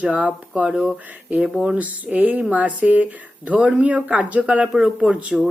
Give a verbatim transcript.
জপ করো এবং এই মাসে ধর্মীয় কার্যকলাপের উপর জোর